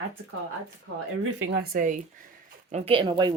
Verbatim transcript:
Add to cart, add to cart. Everything I say, I'm getting away with